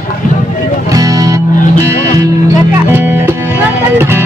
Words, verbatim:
Kakak.